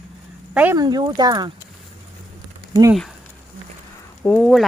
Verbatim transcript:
เต็มอยู่จ้านี่โอ้